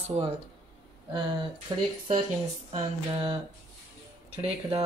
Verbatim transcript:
password. Uh, click settings and uh, click the